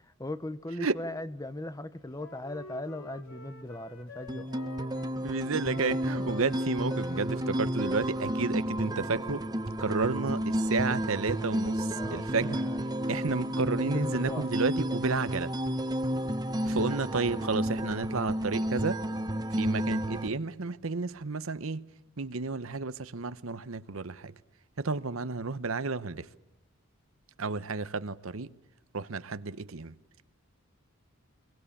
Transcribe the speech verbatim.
هو كل كل شويه قاعد بيعمل لي حركه اللي هو تعالى تعالى، وقاعد بيمد بالعربيه مش عايز يقف. بينزل لك ايه. وبجد في موقف بجد افتكرته دلوقتي، اكيد اكيد انت فاكره. قررنا الساعه تلاتة ونص الفجر، احنا مقررين ننزل ناكل دلوقتي وبالعجله. فقلنا طيب خلاص احنا هنطلع على الطريق كذا في مكان اي تي ام، احنا محتاجين نسحب مثلا ايه مية جنيه ولا حاجه بس عشان نعرف نروح ناكل ولا حاجه. هي طالبه معانا هنروح بالعجله وهنلف. اول حاجه خدنا الطريق، رحنا لحد الاي تي ام.